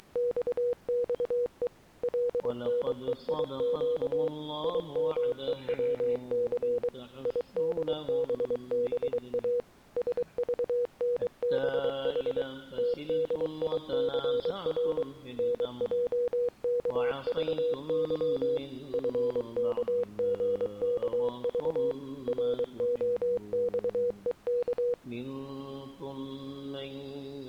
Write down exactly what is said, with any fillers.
ولقد صدقكم الله وعده إذ تحسونهم بإذنه حتى إذا فشلتم وتنازعتم في الأمر وعصيتم من بعد ما أراكم ما تحبون منكم من